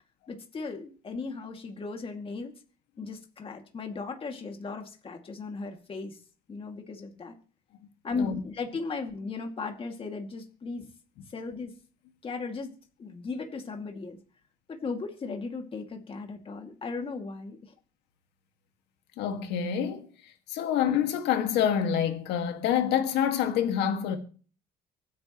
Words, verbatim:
But still, anyhow, she grows her nails and just scratch. My daughter, she has a lot of scratches on her face, you know, because of that. I'm No. letting my, you know, partner say that just please sell this cat or just give it to somebody else. But nobody's ready to take a cat at all. I don't know why. Okay. So I'm so concerned, like uh, that that's not something harmful.